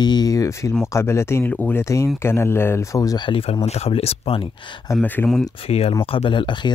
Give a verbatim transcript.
في المقابلتين الأولتين كان الفوز حليف المنتخب الإسباني، أما في في المقابلة الأخيرة